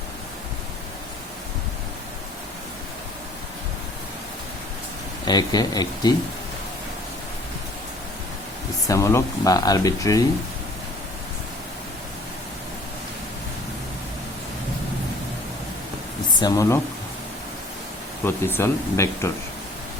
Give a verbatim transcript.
একে একটি ইচ্ছামূলক বা আরবিট্রারি ইচ্ছামূলক প্রতিচল ভেক্টর